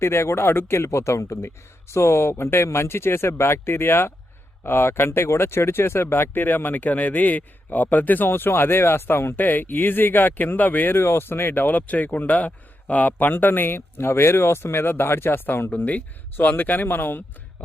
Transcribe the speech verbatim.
Bacteria కూడా అడుక్కి వెళ్ళిపోతూ ఉంటుంది. సో అంటే మంచి చేసే బ్యాక్టీరియా కంటే కూడా చెడు చేసే బ్యాక్టీరియా మనకి అనేది ప్రతి సంవత్సరం అదే వేస్తూ ఉంటే ఈజీగా కింద వేరు వ్యవస్థని డెవలప్ చేయకుండా పంటని వేరు వ్యవస్థ మీద దాడి చేస్తూ ఉంటుంది. సో అందుకని మనం